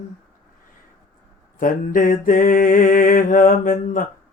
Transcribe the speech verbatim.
തൻ്റെ ദേഹമെന്ന